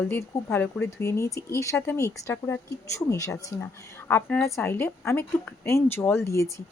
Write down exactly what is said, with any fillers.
দিয়ে খুব ভালো করে ধুয়ে নিয়েছি। এর সাথে আমি এক্সট্রা করে আর কিচ্ছু মেশাচ্ছি না। আপনারা চাইলে আমি একটু প্লেন জল দিয়েছি,